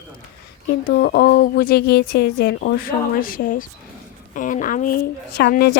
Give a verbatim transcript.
কিন্তু ও বুঝে গিয়েছে যে ওর সময় শেষ। অ্যান্ড আমি সামনে